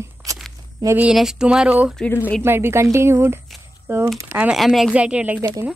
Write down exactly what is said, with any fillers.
maybe next tomorrow it will it might be continued. So I'm I'm excited like that, you know.